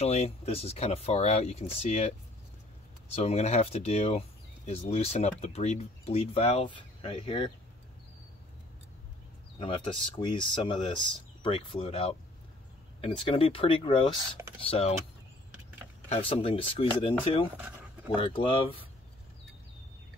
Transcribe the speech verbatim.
This is kind of far out, you can see it. So what I'm going to have to do is loosen up the bleed, bleed valve right here. And I'm going to have to squeeze some of this brake fluid out. And it's going to be pretty gross, so have something to squeeze it into. Wear a glove.